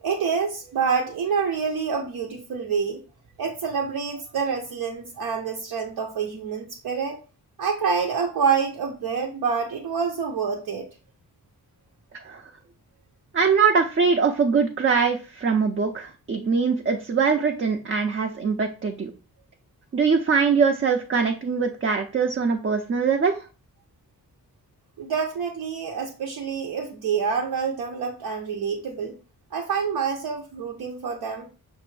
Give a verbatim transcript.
It is, but in a really a beautiful way. It celebrates the resilience and the strength of a human spirit. I cried a quite a bit, but it was uh, worth it. I'm not afraid of a good cry from a book. It means it's well written and has impacted you. Do you find yourself connecting with characters on a personal level? Definitely, especially if they are well developed and relatable. I find myself rooting for them.